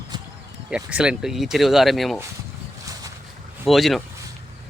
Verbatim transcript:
Excellent. ఈ చెరువు ద్వారా మేము భోజనం